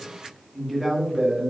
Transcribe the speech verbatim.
get out of bed